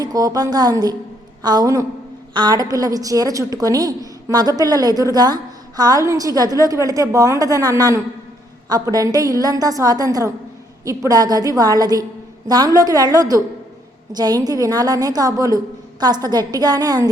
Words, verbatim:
కోపంగా అంది. అవును, ఆడపిల్లవి చీర చుట్టుకొని మగపిల్లలు ఎదురుగా హాల్ నుంచి గదిలోకి వెళితే బాగుండదని అన్నాను. అప్పుడంటే ఇల్లంతా స్వాతంత్రం, ఇప్పుడు ఆ గది వాళ్ళది, దానిలోకి వెళ్ళొద్దు. జయంతి వినాలనే కాబోలు కాస్త గట్టిగానే అంది.